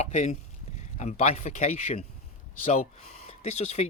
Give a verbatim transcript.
cropping and bifurcation. So this was featured